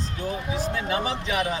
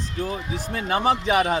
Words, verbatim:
जो जिसमें नमक जा रहा